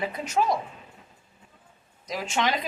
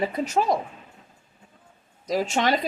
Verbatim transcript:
to control. They were trying to